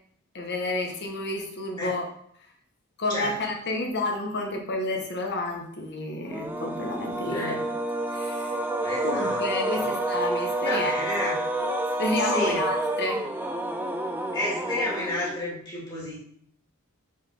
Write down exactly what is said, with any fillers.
vedere il singolo Eh, disturbo come certo. caratterizzato, un conto e poi vederselo davanti è completamente Eh, diverso. Comunque, eh, questa è stata la mia esperienza. eh, Speriamo in sì, altre. e speriamo in altre più positive.